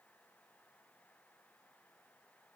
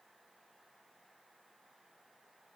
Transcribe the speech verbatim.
(no speech)